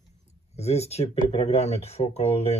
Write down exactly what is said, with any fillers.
This chip pre-programmed focal length